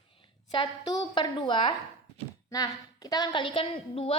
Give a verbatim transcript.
satu per dua. Nah, kita akan kalikan dua